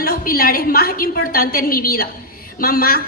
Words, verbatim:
Los pilares más importantes en mi vida. Mamá,